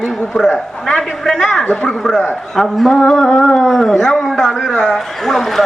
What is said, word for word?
நீ கூப்பிடுற நான் எப்படி கூப்பிடுறேன்னா எப்படி கூப்பிடுற அம்மா ஏன் முண்டா அழுகுற ஊன முண்டா